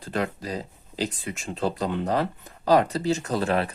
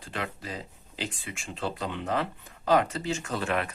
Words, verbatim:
dört ile eksi üçün toplamından artı bir kalır arkadaşlar.